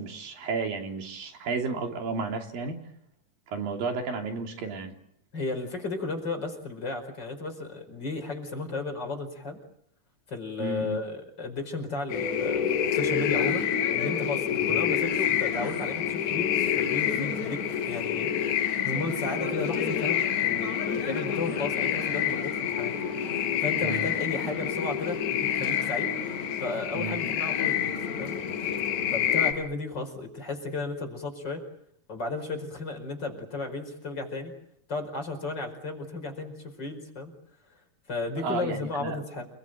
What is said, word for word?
مش ح... يعني مش حازم أو أو مع نفسي يعني. فالموضوع ده كان عامل لي مشكله يعني. هي الفكره دي كلها بتبقى بس في البدايه على فكره، يعني انت بس دي حاجه بيسموها تقريبا اعراض انسحاب في امم الادكشن بتاع ال- السوشيال ميديا عموما، ان انت خلاص كل ما مسكته انت اتعودت على انك تشوف ريلز، الريلز دي بتديك يعني هرمون سعاده كده لحظه، فاهم؟ وكانك بتقول خلاص يعني انت دلوقتي مضغوط في امتحان، فانت محتاج اي حاجه بسرعه كده تخليك سعيد، فاول حاجه بتسمعها هو الريلز، فاهم؟ فبتتابع كام فيديو خلاص تحس كده ان انت اتبسطت شويه، وبعدها بشويه تتخنق ان انت بتتابع ريلز، فترجع تاني تقعد عشر ثواني على الكتاب وترجع تاني تشوف ريلز، فاهم؟ فدي اه كلها يعني بيسموها اعراض انا انسحاب.